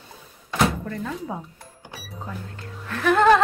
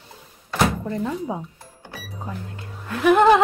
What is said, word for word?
これ何番？わかんないけど。